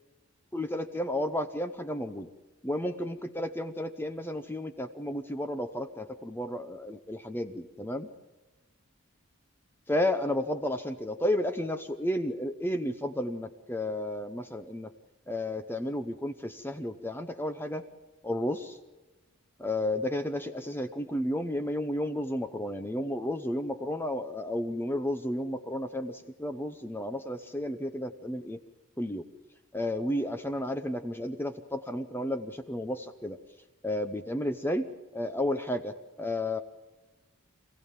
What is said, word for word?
كل ثلاث ايام او اربع ايام حاجه موجوده. وممكن ممكن ثلاث ايام وثلاث ايام مثلا، وفي يوم انت هتكون موجود فيه بره، لو خرجت هتاكل بره الحاجات دي. تمام. فانا بفضل عشان كده. طيب الاكل نفسه ايه اللي ايه اللي يفضل انك آه، مثلا انك آه، تعمله بيكون في السهل وبتاع. عندك اول حاجه الرز. آه، ده كده كده شيء اساسي، هيكون كل يوم، يا اما يوم ويوم رز ومكرونه، يعني يوم رز ويوم مكرونه، او أو يومين رز ويوم مكرونه، فاهم؟ بس كده كده الرز من العناصر الاساسيه اللي كده كده هتتعمل ايه كل يوم. آه وعشان انا عارف انك مش قد كده في الطبخ، انا ممكن اقول لك بشكل مبسط كده آه بيتعمل ازاي. آه اول حاجه، آه